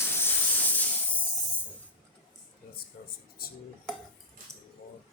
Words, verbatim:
Let's go for two.